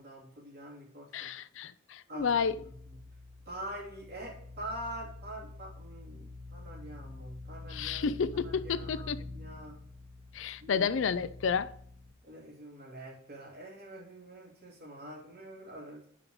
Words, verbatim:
da un po' di anni forse. Anzi, Vai. mhmm, pagli eh, pa pa pa mhmm, Panagliamo, Panagliamo, Panagliamo, gna Dai, dammi una lettera. Eh, una lettera, eh, ce ne sono altre.